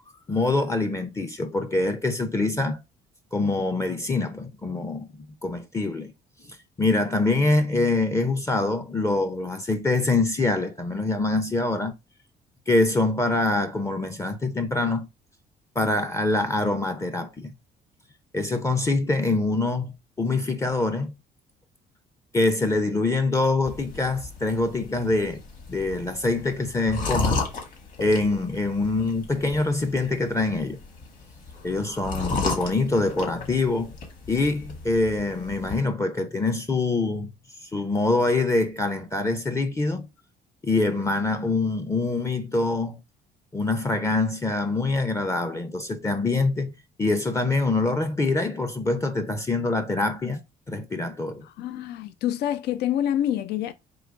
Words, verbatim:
modo alimenticio, porque es el que se utiliza como medicina, pues, como comestible. Mira, también es, eh, es usado lo- los aceites esenciales, también los llaman así ahora, que son para, como lo mencionaste temprano, para la aromaterapia. Eso consiste en unos humificadores que se le diluyen dos goticas, tres goticas de, del aceite que se escoja en, en un pequeño recipiente que traen ellos. Ellos son muy bonitos, decorativos y eh, me imagino pues que tienen su, su modo ahí de calentar ese líquido y emana un, un humito, una fragancia muy agradable. Entonces te ambiente y eso también uno lo respira y por supuesto te está haciendo la terapia respiratoria. Ay, tú sabes que tengo una amiga que ella